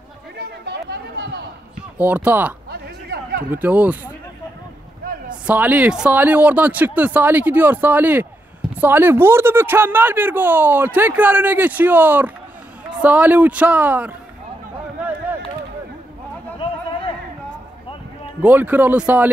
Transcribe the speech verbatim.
Orta. Turgut Yavuz. Salih. Salih oradan çıktı. Salih gidiyor. Salih. Salih vurdu. Mükemmel bir gol. Tekrar öne geçiyor. Salih Uçar. Gol kralı Salih.